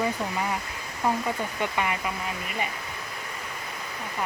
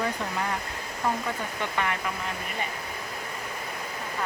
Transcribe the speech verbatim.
สวยมากห้องก็จะสไตล์ประมาณนี้แหละนะคะ